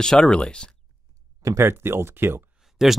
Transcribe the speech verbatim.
the shutter release compared to the old Q. There's